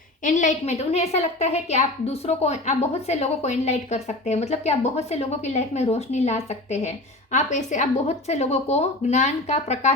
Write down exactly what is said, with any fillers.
Enlightenment, उन्हें ऐसा लगता है कि आप दूसरों को, आप बहुत से लोगों को एनलाइट कर सकते हैं, मतलब कि आप बहुत से लोगों की लाइफ में रोशनी ला सकते हैं। आप ऐसे आप बहुत से लोगों को ज्ञान का प्रकाश